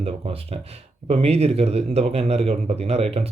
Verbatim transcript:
இந்த பக்கம் வச்சுட்டேன். இப்போ மீதி இருக்கிறது இந்த பக்கம் என்ன இருக்குது அப்படின்னு பார்த்தீங்கன்னா ரைட் ஹேண்ட்